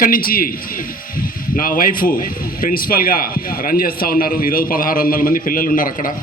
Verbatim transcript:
అక్కడి నుంచి నా వైఫ్ ప్రిన్సిపల్గా రన్ చేస్తూ ఉన్నారు. ఈరోజు పదహారు వందల మంది పిల్లలు ఉన్నారు అక్కడ.